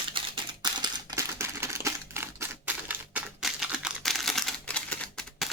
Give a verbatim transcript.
(no speech)